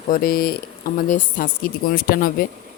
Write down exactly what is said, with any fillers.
পরে আমাদের সাংস্কৃতিক অনুষ্ঠান হবে।